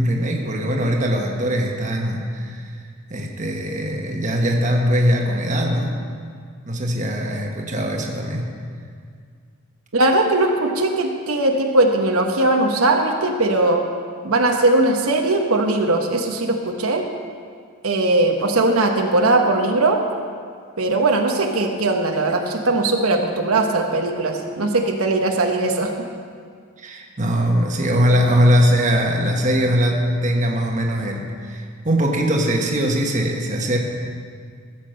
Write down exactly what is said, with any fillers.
remake, porque bueno, ahorita los actores están, este, ya, ya están pues ya con edad, ¿no? No sé si has escuchado eso también. La verdad que no escuché qué, qué tipo de tecnología van a usar, ¿viste? Pero van a hacer una serie por libros, eso sí lo escuché. Eh, o sea, una temporada por libro. Pero bueno, no sé qué, qué onda, la verdad, ya estamos súper acostumbrados a las películas. No sé qué tal irá a salir eso. No, sí, ojalá, ojalá sea la serie, ojalá tenga más o menos el, un poquito se, sí o sí se, se acerque